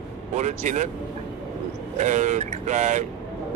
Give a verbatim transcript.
বলেছিলেন প্রায়